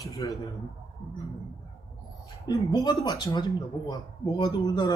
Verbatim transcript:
주셔야 되는. 음. 이 모가도 마찬가지입니다. 모가 모가도 우리나라